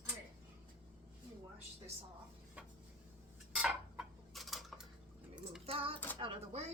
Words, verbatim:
Alright, let me wash this off. Let me move that out of the way.